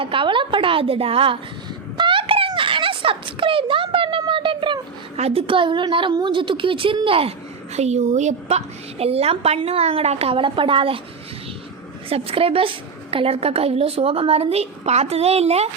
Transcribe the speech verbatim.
கவலைப்படாதடா. பார்க்குறாங்க ஆனால் சப்ஸ்கிரைப் தான் பண்ண மாட்டேன்றாங்க. அதுக்கு இவ்வளோ நேரம் மூஞ்சை தூக்கி வச்சுருந்த. ஐயோ எப்பா, எல்லாம் பண்ணுவாங்கடா, கவலைப்படாத. சப்ஸ்கிரைபர்ஸ், கலர் காக்கா இவ்வளோ சோகமாக இருந்து பார்த்ததே இல்லை.